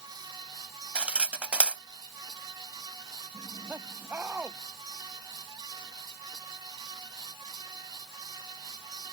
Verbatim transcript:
Ow!